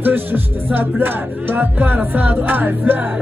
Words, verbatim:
Dış üstü serpiler, rap karasado I fly.